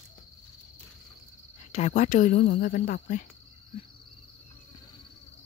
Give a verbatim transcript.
Trái quá trời luôn mọi người, vẫn bọc này.